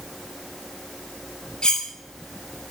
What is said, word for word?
(no speech)